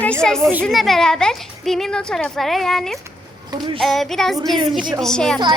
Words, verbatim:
Arkadaşlar sizinle beraber Bim'in o taraflara yani e, biraz gezi gibi bir şey yapacağız.